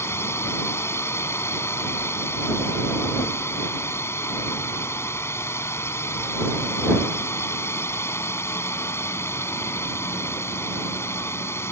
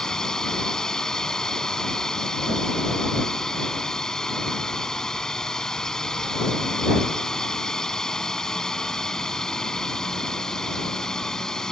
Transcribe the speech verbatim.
(no speech)